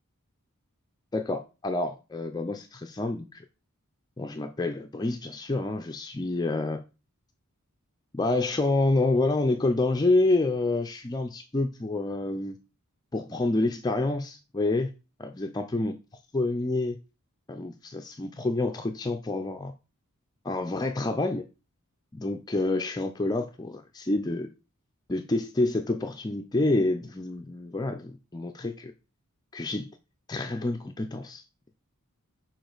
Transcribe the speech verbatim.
D'accord. Alors, heu, bah, moi, c'est très simple, donc, heu, bon, je m'appelle Brice, bien sûr, hein. Je suis, heu, bah, je suis en en voilà, en école d'ingé, heu, je suis là un petit peu pour, hem, pour prendre de l'expérience, vous voyez? Heu, vous êtes un peu mon premier, er mon ça c'est mon premier entretien pour avoir un un vrai travail, donc heu, je suis un peu là pour essayer de de tester cette opportunité et de vous voilà, de vous montrer que que j'ai de très bonnes compétences.